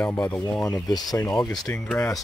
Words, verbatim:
Down by the lawn of this Saint Augustine grass.